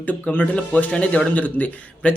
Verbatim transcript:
YouTube కమ్యూనిటీలో post అనేది ఇవ్వడం జరుగుతుంది. ప్రతి